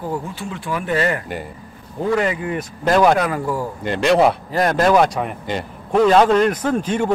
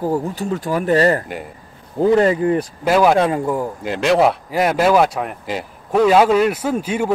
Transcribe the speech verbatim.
울퉁불퉁한데 네. 올해 그 매화 하는 거. 네, 매화. 예, 매화차. 네. 그 약을 쓴 뒤로